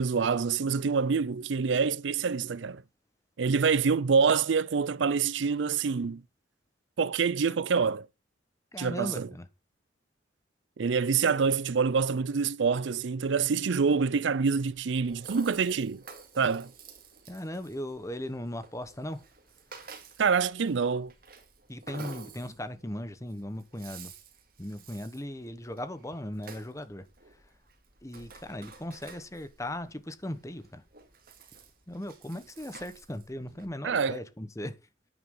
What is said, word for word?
zoados assim, mas eu tenho um amigo que ele é especialista, cara. Ele vai ver um Bósnia contra a Palestina, assim, qualquer dia, qualquer hora que tiver Caramba, passando. cara. Ele é viciadão em futebol, ele gosta muito do esporte, assim, então ele assiste jogo, ele tem camisa de time, de tudo quanto é time, sabe? Caramba, eu, ele não, não aposta, não? Cara, acho que não. E tem, tem uns caras que manjam, assim, igual meu cunhado. Meu cunhado, ele, ele jogava bola mesmo, né? Ele era jogador. E, cara, ele consegue acertar, tipo, escanteio, cara. Eu, meu, como é que você acerta escanteio? Eu não tenho a menor Ah, ideia de como você...